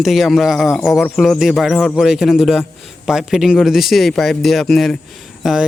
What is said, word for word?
থেকে আমরা ওভারফ্লো দিয়ে বাইরে হওয়ার পরে এখানে দুটো পাইপ ফিটিং করে দিছি। এই পাইপ দিয়ে আপনার